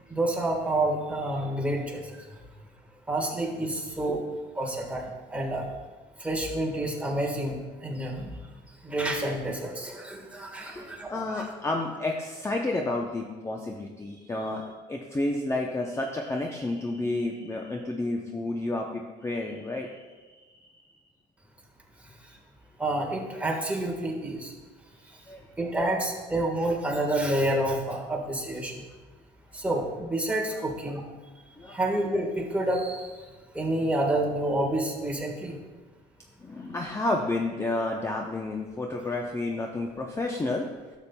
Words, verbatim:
Those are all uh, great choices. Parsley is so versatile, and uh, fresh mint is amazing in uh, drinks and desserts. Uh, I'm excited about the possibility. Uh, it feels like uh, such a connection to be uh, to the food you are preparing, right? Uh, it absolutely is. It adds a whole another layer of uh, appreciation. So, besides cooking, have you been picked up any other new hobbies recently? I have been uh, dabbling in photography, nothing professional,